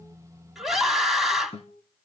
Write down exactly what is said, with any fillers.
(no speech)